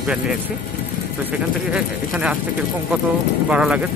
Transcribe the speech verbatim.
Valley আছে। তো সেখান থেকে এখানে আসতে কিরকম কত ভাড়া লাগে